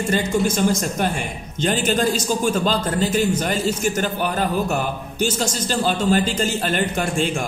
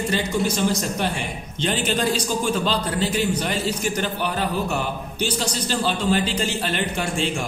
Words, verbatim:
Threat को भी समझ सकता है, यानी कि अगर इसको कोई तबाह करने के लिए मिसाइल इसकी तरफ आ रहा होगा तो इसका सिस्टम ऑटोमेटिकली अलर्ट कर देगा।